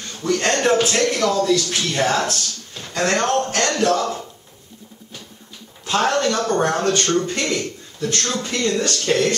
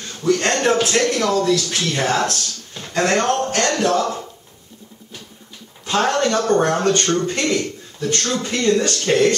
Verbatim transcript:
We end up taking all these p-hats, and they all end up piling up around the true p. The true p in this case